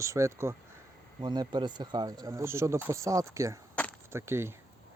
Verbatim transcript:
швидко вони пересихають. А щодо посадки в такий